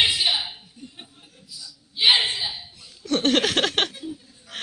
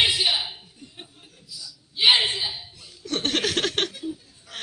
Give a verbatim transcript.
Yes! Yes!